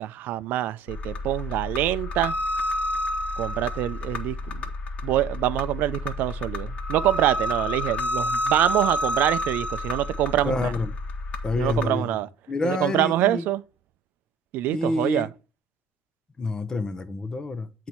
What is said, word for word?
jamás se te ponga lenta, cómprate el, el disco. Voy, vamos a comprar el disco de estado sólido. No comprate, no, le dije, nos vamos a comprar este disco, si no, no te compramos claro, nada. Si no, no compramos nada. Mira, te compramos y, eso y listo, y... joya. No, tremenda computadora.